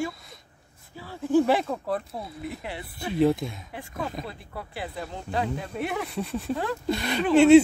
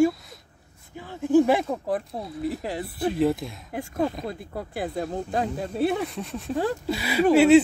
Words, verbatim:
Meg akar fogni ez. Ez kapkodik a kezem után, de miért?